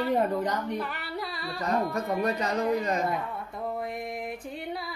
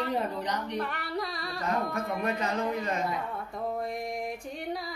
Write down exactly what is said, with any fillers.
Đồ đám đi. Một cháu, các con người trả lôi là